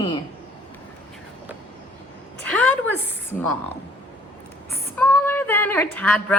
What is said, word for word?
Tad was small, smaller than her Tad brother.